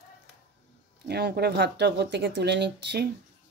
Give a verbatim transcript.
এরকম করে ভাতটা উপর থেকে তুলে নিচ্ছি।